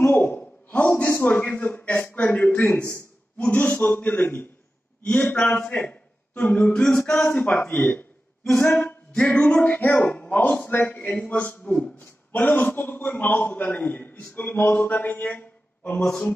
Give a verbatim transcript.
know how this organism acquire nutrients, वो जो सोचने लगी ये प्लांट्स हैं तो न्यूट्रिएंट्स कहाँ से पाती है? दूसरा, they do not have mouths like animals do, मतलब उसको तो कोई माउथ होता नहीं है, इसको भी माउथ होता नहीं है और मशरूम